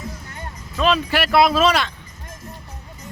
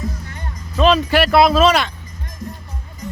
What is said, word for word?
โน่นเคกองตรงโน่นอ่ะ